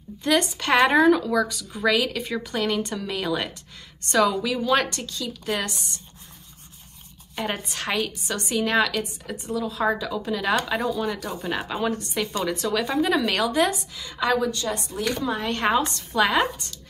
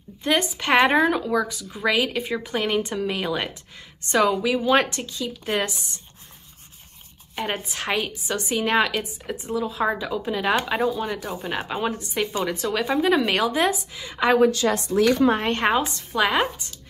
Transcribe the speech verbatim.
This pattern works great if you're planning to mail it. So we want to keep this at a tight, so see now it's it's a little hard to open it up. I don't want it to open up. I want it to stay folded. So if I'm gonna mail this, I would just leave my house flat